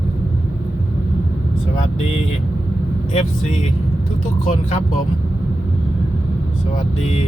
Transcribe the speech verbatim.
สวัสดี เอฟ ซี ทุกๆคนครับผมสวัสดี